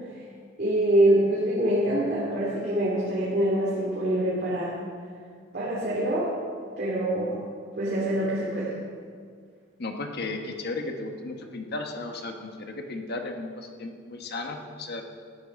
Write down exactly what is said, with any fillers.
Y pues me me encanta. Ahora sí que me gustaría tener más tiempo libre para para hacerlo, pero pues se hace lo que se puede. No, pues qué, qué chévere que te guste mucho pintar, o sea, o sea, considero que pintar es un pasatiempo muy sano, o sea,